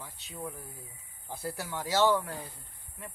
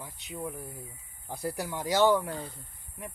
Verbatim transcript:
Machi, boludo. Hacerte el mareado, me dicen.